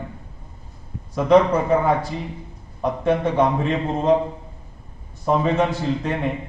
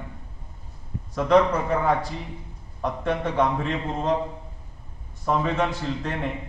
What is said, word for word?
सदर प्रकरणाची अत्यंत गांभीर्यपूर्वक संवेदनशीलतेने